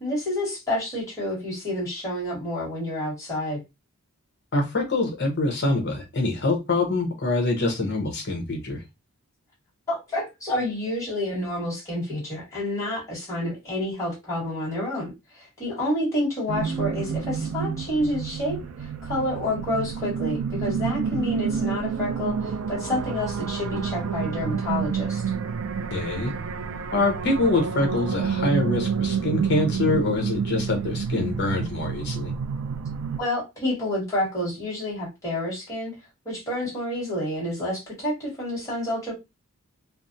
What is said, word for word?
And this is especially true if you see them showing up more when you're outside. Are freckles ever a sign of a, any health problem, or are they just a normal skin feature? Well, freckles are usually a normal skin feature and not a sign of any health problem on their own. The only thing to watch for is if a spot changes shape, color, or grows quickly, because that can mean it's not a freckle, but something else that should be checked by a dermatologist. Okay. Are people with freckles at higher risk for skin cancer, or is it just that their skin burns more easily? Well, people with freckles usually have fairer skin, which burns more easily and is less protected from the sun's ultra